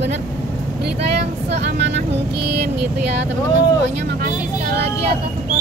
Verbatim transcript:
bener berita yang seamanah mungkin gitu ya teman-teman semuanya. Makasih sekali lagi atas support